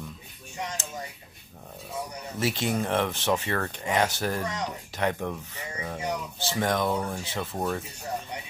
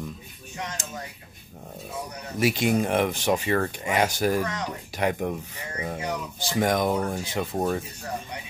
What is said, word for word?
uh, leaking of sulfuric acid type of uh, smell and so forth.